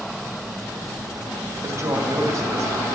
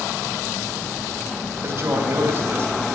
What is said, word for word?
John, what is it?